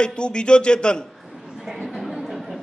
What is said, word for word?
તું બીજો ચેતન.